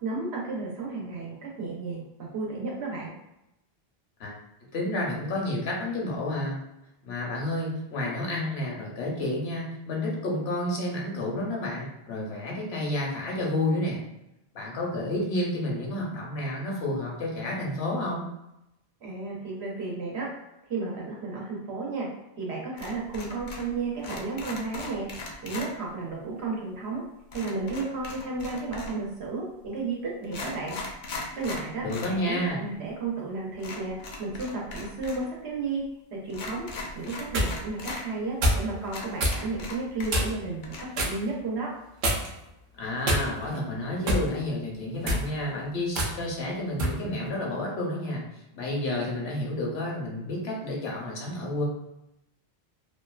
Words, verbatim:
Ngấm vào cái đời sống hàng ngày một cách nhẹ nhàng và vui vẻ nhất đó bạn. À, tính ra là cũng có nhiều cách lắm chứ bộ à. Mà bạn ơi, ngoài nấu ăn nè, rồi kể chuyện nha, mình thích cùng con xem ảnh cũ lắm đó bạn, rồi vẽ cái cây gia phả cho vui nữa nè. Bạn có gợi ý thêm cho mình những cái hoạt động nào nó phù hợp cho trẻ ở thành phố không? À, thì về việc này đó, khi mà bạn mình ở thành phố nha, thì bạn có thể là cùng con tham gia các hội nhóm văn hóa nè, những lớp học làm đồ thủ công truyền thống, hay là mình đưa con đi tham quan cái bảo tàng lịch sử, những cái di tích điện đó bạn. Với lại đó, Được đó bạn cũng có nha. thể để con tự làm thì nè, mình sưu tập chuyện xưa qua sách thiếu nhi về truyền thống, những cái cách này cũng là cách hay á, để mà con của bạn cảm nhận cái nét riêng của gia đình một cách tự nhiên nhất luôn đó. À, quả thật mà nói chứ nãy giờ trò chuyện với bạn nha, bạn chia chia sẻ cho mình những cái mẹo rất là bổ ích luôn đó nha. Bây giờ thì mình đã hiểu được á, mình biết cách để chọn là sống ở quê